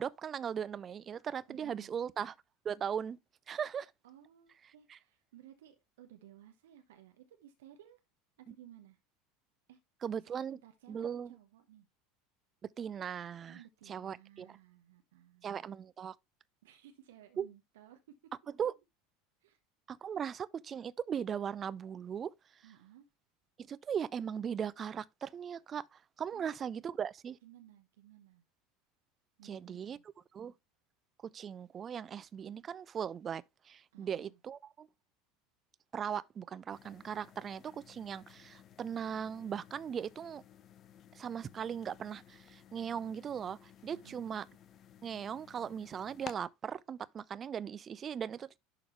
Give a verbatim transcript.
drop kan tanggal dua puluh enam Mei, itu ternyata dia habis ultah dua tahun. Oh, oke. Berarti udah dewasa ya Kak ya? Itu disteril atau gimana? Eh, kebetulan belum. Betina, Betina, cewek dia. Cewek mentok. Cewek mentok. Aku tuh aku merasa kucing itu beda warna bulu. Uh-huh. Itu tuh ya emang beda karakternya, Kak. Kamu ngerasa gitu gak sih? Gimana? Gimana? Jadi dulu kucingku yang S B ini kan full black. Dia itu perawak, bukan perawakan. Karakternya itu kucing yang tenang. Bahkan dia itu sama sekali nggak pernah ngeong gitu loh. Dia cuma ngeong kalau misalnya dia lapar, tempat makannya nggak diisi-isi, dan itu